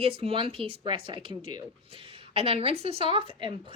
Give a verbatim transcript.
biggest one-piece breast I can do. And then rinse this off and put